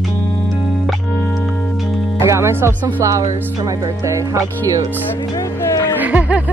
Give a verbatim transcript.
I got myself some flowers for my birthday. How cute. Happy birthday!